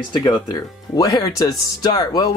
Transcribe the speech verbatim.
to go through. Where to start? Well,